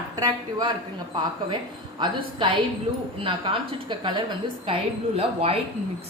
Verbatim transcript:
அட்ராக்டிவாக இருக்குங்க பார்க்கவே. அதுவும் ஸ்கை ப்ளூ, நான் காமிச்சிட்டு இருக்க கலர் வந்து ஸ்கை ப்ளூவில் ஒயிட் மிக்ஸ்